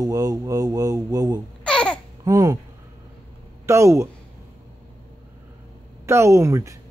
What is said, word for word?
Whoa, whoa, whoa, whoa, whoa. Hmm. Touwen. Touwen moet.